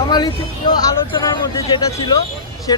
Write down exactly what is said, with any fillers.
normally ছিল আলোচনার মধ্যে যেটা ছিল